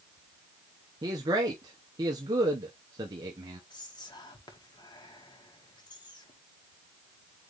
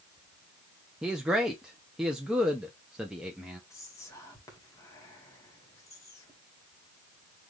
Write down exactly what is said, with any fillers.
He is great. He is good, said the ape-man. Sup first.